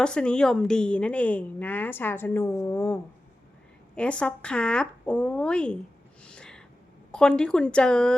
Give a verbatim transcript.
รสนิยมดีนั่นเองนะชาวธนูเอซอฟคัพโอ้ยคนที่คุณเจอ